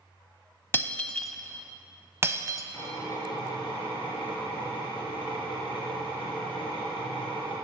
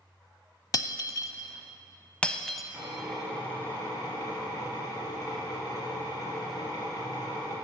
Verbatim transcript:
(no speech)